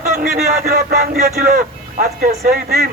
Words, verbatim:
জঙ্গি নিয়ে প্রাণ দিয়েছিল, আজকে সেই দিন